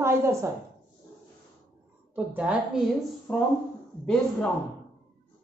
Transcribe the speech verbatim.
either side. So that means from base ground